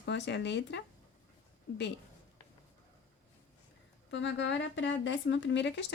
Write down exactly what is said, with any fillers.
resposta é a letra B. Vamos agora para a décima primeira questão.